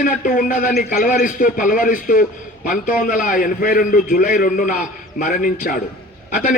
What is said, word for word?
ఉన్నదని కలవరిస్తూ పలవరిస్తూ పంతొమ్మిది వందల ఎనభై రెండు జూలై రెండున మరణించాడు. అతని